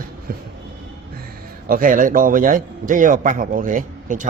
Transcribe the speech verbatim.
ok lấy đo với nhấy chứ như mà pa học ok